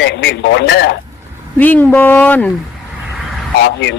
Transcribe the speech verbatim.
เด็กวิ่งบนเนี่ยวิ่งบนครับวิ่ง